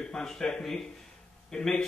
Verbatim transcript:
punch technique. It makes